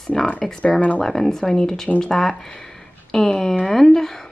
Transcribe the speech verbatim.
It's not experiment eleven, so I need to change that. And